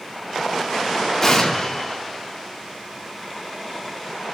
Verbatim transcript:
(no speech)